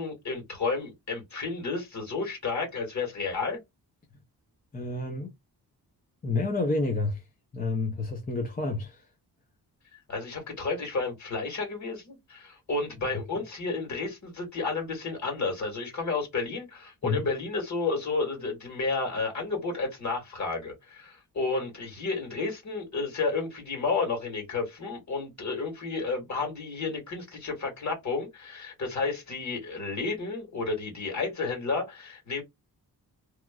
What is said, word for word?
in Träumen empfindest, so stark, als wäre es real? Ähm, mehr oder weniger. Ähm, was hast du denn geträumt? Also ich habe geträumt, ich war im Fleischer gewesen und bei uns hier in Dresden sind die alle ein bisschen anders. Also ich komme ja aus Berlin und in Mhm. Berlin ist so, so äh, die mehr äh, Angebot als Nachfrage. Und hier in Dresden ist ja irgendwie die Mauer noch in den Köpfen und äh, irgendwie äh, haben die hier eine künstliche Verknappung. Das heißt, die Läden oder die, die Einzelhändler nehmen